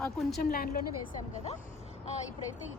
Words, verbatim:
కొంచెం ల్యాండ్లోనే వేసాం కదా. ఇప్పుడైతే